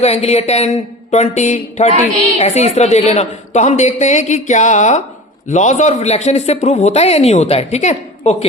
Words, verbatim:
जाएंगे लिए ten, twenty, thirty, ऐसे इस तरह देख लेना। तो हम देखते हैं कि क्या लॉज ऑफ रिफ्लेक्शन इससे प्रूव होता है या नहीं होता है। ठीक है, ओके।